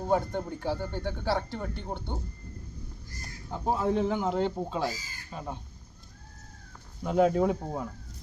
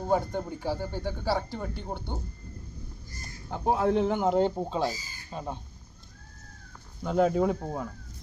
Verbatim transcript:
പൂവ് അടുത്ത് പിടിക്കാതെ. അപ്പോൾ ഇതൊക്കെ കറക്റ്റ് വെട്ടി കൊടുത്തു. അപ്പോൾ അതിലെല്ലാം നിറയെ പൂക്കളായി കേട്ടോ. നല്ല അടിപൊളി പൂവാണ്.